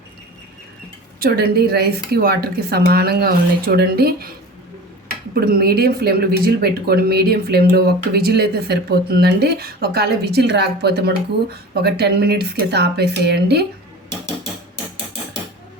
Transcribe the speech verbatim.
చూడండి రైస్కి వాటర్కి సమానంగా ఉన్నాయి చూడండి. ఇప్పుడు మీడియం ఫ్లేమ్లో విజిల్ పెట్టుకొని మీడియం ఫ్లేమ్లో ఒక్క విజిల్ అయితే సరిపోతుందండి. ఒకవేళ విజిల్ రాకపోతే మనకు ఒక టెన్ మినిట్స్కి అయితే ఆపేసేయండి.